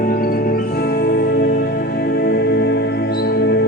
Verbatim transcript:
(no speech)